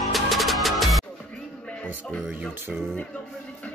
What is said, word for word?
What's good, YouTube?